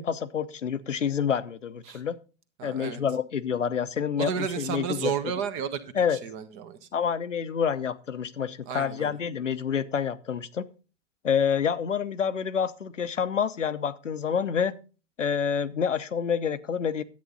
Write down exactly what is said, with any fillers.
pasaport için yurt dışı izin vermiyordu öbür türlü. Ha, mecburen evet. ediyorlar ya. Senin o da biraz insanları zorluyorlar ya, o da kötü evet. bir şey bence ama. Ama hani mecburen yaptırmıştım açıkçası. Tercihen değil de mecburiyetten yaptırmıştım. Ee, ya umarım bir daha böyle bir hastalık yaşanmaz yani baktığın zaman ve e, ne aşı olmaya gerek kalır ne de